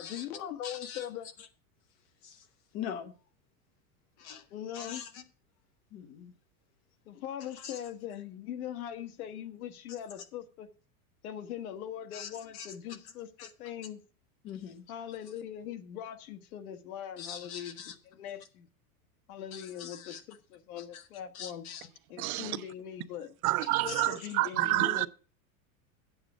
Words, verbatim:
Do you all know each other? No. No. Mm-mm. The Father says that, you know how you say you wish you had a sister that was in the Lord that wanted to do sister things? Mm-hmm. Hallelujah. He's brought you to this line, hallelujah, to connect you, hallelujah, with the sisters on this platform, including me, but to be in